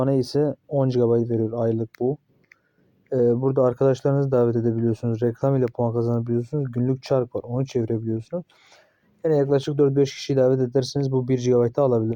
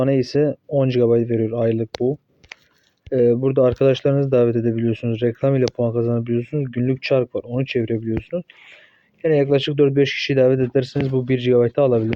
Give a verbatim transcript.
Bana ise on gigabayt veriyor aylık bu. Ee, burada arkadaşlarınızı davet edebiliyorsunuz. Reklam ile puan kazanabiliyorsunuz. Günlük çark var. Onu çevirebiliyorsunuz. Yani yaklaşık dört beş kişiyi davet ederseniz bu bir gigabayt'ı alabilir.